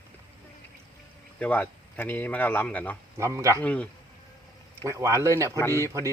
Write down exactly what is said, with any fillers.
แต่ว่าทางนี้มันก็ล้ำกันเนาะล้ำกันอืมหวานเลยเนี่ยพอดีพอดี